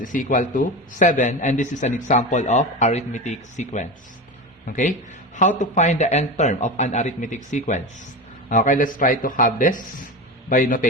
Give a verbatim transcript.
is equal to seven, and this is an example of arithmetic sequence. Okay? How to find the nth term of an arithmetic sequence? Okay, let's try to have this by notation.